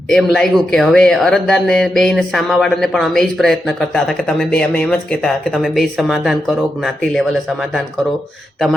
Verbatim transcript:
એમ લાગ્યું કે હવે અરજદારને બેયને સામાવાળાને પણ અમે જ પ્રયત્ન કરતા હતા કે તમે બે અમે એમ જ કહેતા કે તમે બે સમાધાન કરો, જ્ઞાતિ લેવલે સમાધાન કરો, તમારા